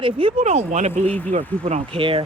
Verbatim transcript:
If people don't want to believe you or people don't care,